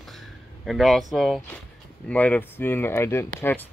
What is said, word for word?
And also, you might have seen that I didn't touch